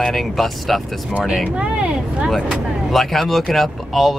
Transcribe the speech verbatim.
Planning bus stuff this morning. It was, lots like, of fun. Like I'm looking up all